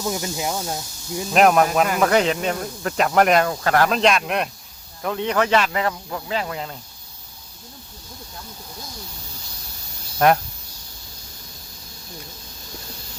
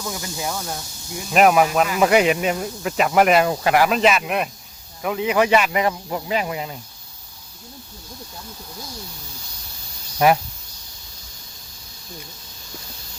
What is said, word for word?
มันก็เป็นแถวนะแนวมันมันมันก็เห็นเนี่ยไปจับแมลงขนาดมันยันเลยเกาหลีเขายันนะครับพวกแมงพวกอย่างนี้ฮะ